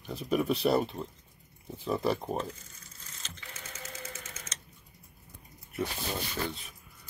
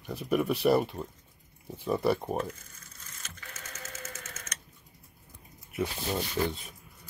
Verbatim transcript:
It has a bit of a sound to it. It's not that quiet. Just not as